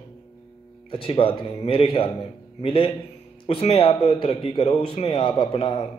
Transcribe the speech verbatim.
अच्छी बात नहीं मेरे ख्याल में। मिले उसमें आप तरक्की करो, उसमें आप अपना